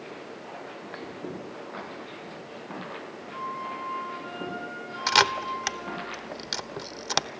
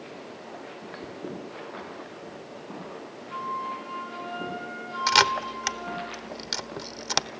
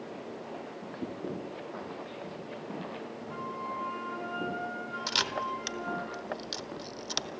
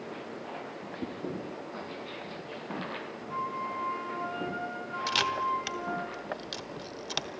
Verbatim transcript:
(no speech)